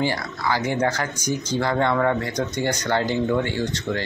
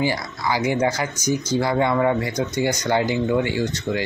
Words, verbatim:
আমি আগে দেখাচ্ছি কিভাবে আমরা ভেতর থেকে স্লাইডিং ডোর ইউজ করে